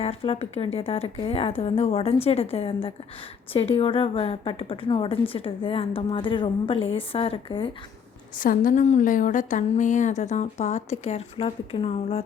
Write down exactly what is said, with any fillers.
கேர்ஃபுல்லாக பிக்க வேண்டியதாக இருக்குது. அது வந்து உடஞ்சிடுது, அந்த செடியோட பட்டு பட்டுன்னு உடஞ்சிடுது. அந்த மாதிரி ரொம்ப லேஸாக இருக்குது. சந்தன முல்லையோட தன்மையே அதை தான், பார்த்து கேர்ஃபுல்லாக பிக்கணும், அவ்வளோ